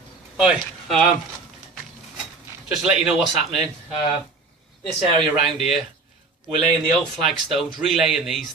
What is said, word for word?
Hi, um, just to let you know what's happening, uh, this area around here, we're laying the old flagstones, relaying these.